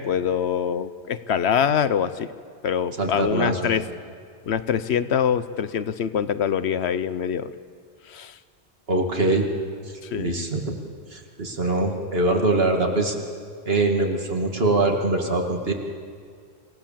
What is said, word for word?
puedo escalar o así, pero Saltar hago unas más. tres, unas trescientas o trescientas cincuenta calorías ahí en media hora. Ok, Sí. listo. Listo, no. Eduardo, la verdad, pues eh, me gustó mucho haber conversado contigo.